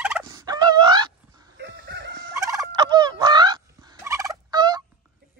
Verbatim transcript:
(no speech)